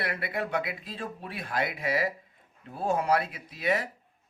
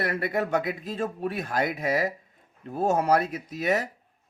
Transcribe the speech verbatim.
cylindrical bucket की जो पूरी हाइट है वो हमारी कितनी है,